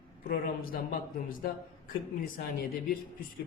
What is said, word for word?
Programımızdan baktığımızda kırk milisaniyede bir püskürtme